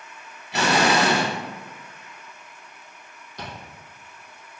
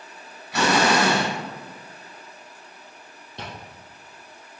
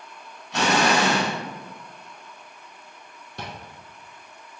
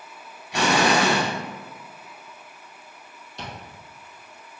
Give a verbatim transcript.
(no speech)